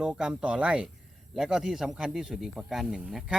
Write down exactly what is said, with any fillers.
โลกรัมต่อไร่และก็ที่สำคัญที่สุดอีกประการหนึ่งนะครับ